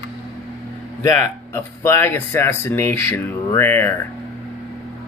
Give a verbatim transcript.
that a flag assassination rare